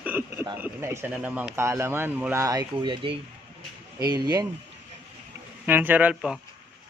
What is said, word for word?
Tangin na, isa na namang kaalaman mula kay Kuya Jay. Alien. Yan si Ralph po.